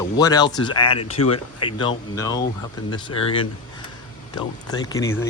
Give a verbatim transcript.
What else is added to it? I don't know. Up in this area, don't think anything.